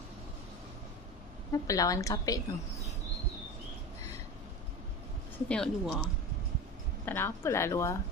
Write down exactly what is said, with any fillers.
Apa lawan kapet tu? Saya tengok luar. Tak ada apalah luar.